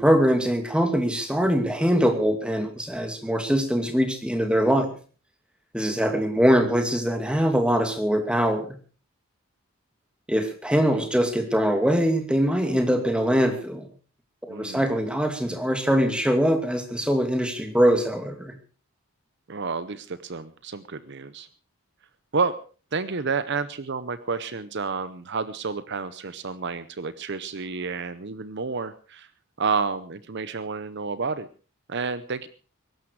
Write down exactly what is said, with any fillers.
Programs and companies starting to handle old panels as more systems reach the end of their life. This is happening more in places that have a lot of solar power. If panels just get thrown away, they might end up in a landfill. Recycling options are starting to show up as the solar industry grows, however. Well, at least that's um, some good news. Well, thank you. That answers all my questions. Um, how do solar panels turn sunlight into electricity and even more um, information I want to know about it. And thank you.